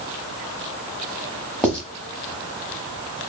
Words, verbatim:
(no speech)